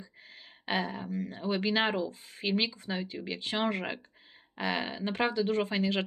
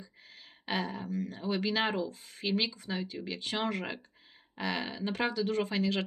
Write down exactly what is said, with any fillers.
webinarów, filmików na YouTube, jak książek. Naprawdę dużo fajnych rzeczy